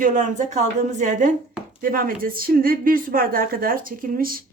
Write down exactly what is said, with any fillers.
Videolarımıza kaldığımız yerden devam edeceğiz. Şimdi bir su bardağı kadar çekilmiş